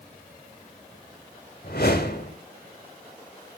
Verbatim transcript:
(no speech)